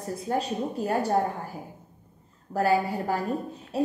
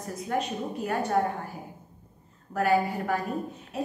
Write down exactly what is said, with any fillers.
सिलसिला शुरू किया जा रहा है। बराए मेहरबानी